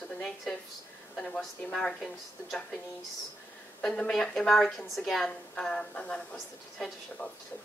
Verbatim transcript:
to the natives, then it was the Americans, the Japanese, then the Americans again, um, and then it was the dictatorship, obviously.